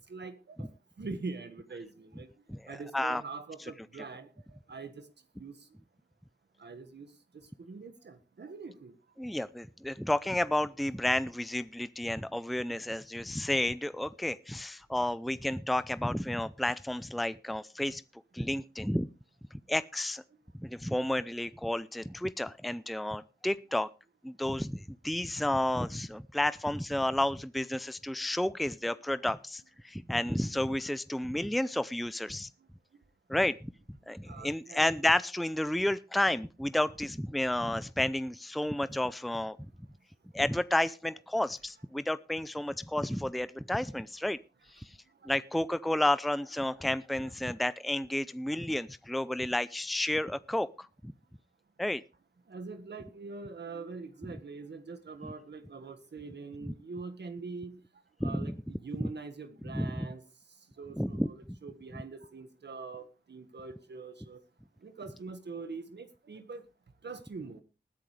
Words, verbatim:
It's like a free advertisement. Like I Yeah, discover half of a absolutely. brand, I just use I just use just putting Insta. Definitely. Yeah, but, uh, talking about the brand visibility and awareness, as you said, okay, uh, we can talk about you know platforms like uh, Facebook, LinkedIn, X, formerly called uh, Twitter, and uh, TikTok. Those these uh, s- platforms uh, allows businesses to showcase their products and services to millions of users, right? Uh, in And and that's true in the real time without this uh, spending so much of uh, advertisement costs, without paying so much cost for the advertisements, right? Like Coca-Cola runs uh, campaigns uh, that engage millions globally, like share a Coke, right? Is it like you're uh, well, exactly? Is it just about like about saving? You can be uh, like humanize your brands, so so like show behind the scenes stuff, team culture, so any customer stories makes people trust you more.